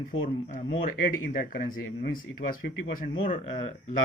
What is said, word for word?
for uh, more aid in that currency, means it was fifty percent more uh, large.